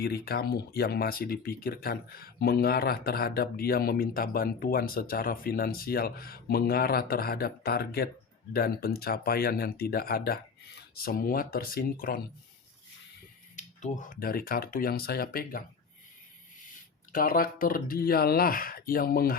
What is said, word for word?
diri kamu yang masih dipikirkan, mengarah terhadap dia meminta bantuan secara finansial, mengarah terhadap target dan pencapaian yang tidak ada. Semua tersinkron. Tuh dari kartu yang saya pegang. Karakter dialah yang menghargai